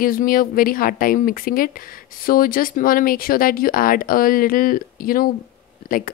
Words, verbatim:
gives me a very hard time mixing it. So just want to make sure that you add a little, you know, like